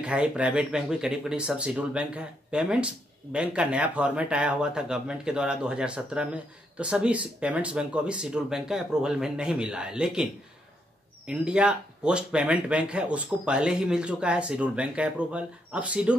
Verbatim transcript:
है, private bank भी करीब करीब सब शेड्यूल बैंक है। पेमेंट्स बैंक का नया फॉर्मेट आया हुआ था गवर्नमेंट के द्वारा दो हज़ार सत्रह में, तो सभी पेमेंट्स बैंक को अभी शेड्यूल बैंक का अप्रूवल में नहीं मिला है, लेकिन इंडिया पोस्ट पेमेंट बैंक है उसको पहले ही मिल चुका है शेड्यूल बैंक का अप्रूवल। अब शेड्यूल